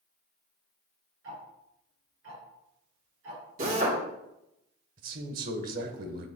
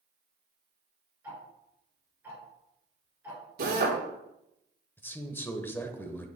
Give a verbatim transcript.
It seemed so exactly like